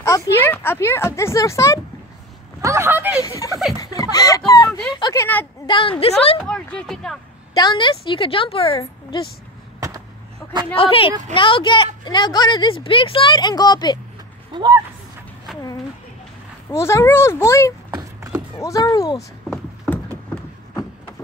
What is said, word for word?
Up here, up here, up this little side. Oh, how did it? Go down this? Okay, now down this jump one? Or just get down? Down this? You could jump or just... Okay, now Okay, get now get, now go to this big slide and go up it. What? Hmm. Rules are rules, boy. Rules are rules.